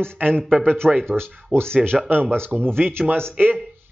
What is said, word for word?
and perpetrators, ou seja, ambas como vítimas e